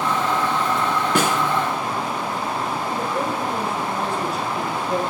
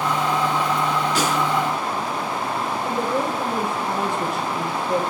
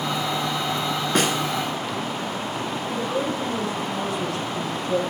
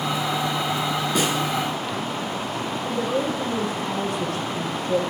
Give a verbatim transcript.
The very thing is knowledge which can